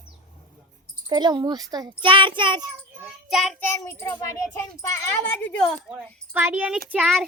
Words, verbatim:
કેટલો મસ્ત છે. ચાર ચાર ચાર ચાર મિત્રો પાડ્યા છે. આ બાજુ જો પાડ્યાની ચાર